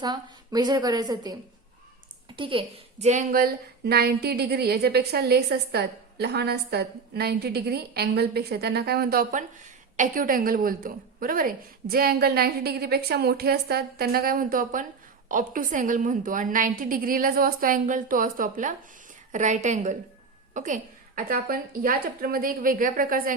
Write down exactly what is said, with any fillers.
Major करायचं ते. ठीक आहे. जे अँगल नाईन्टी डिग्री याच्यापेक्षा लेस असतात, लहान असतात नाईन्टी डिग्री अँगलपेक्षा, त्यांना काय म्हणतो आपण ॲक्यूट अँगल बोलतो. बरोबर आहे. जे अँगल नाईन्टी डिग्रीपेक्षा मोठे असतात त्यांना काय म्हणतो आपण ऑब्ट्यूस अँगल म्हणतो. आणि नाईन्टी डिग्रीला जो असतो अँगल तो असतो आपला राईट अँगल. ओके. आता आपण या चॅप्टरमध्ये एक वेगळ्या प्रकारचा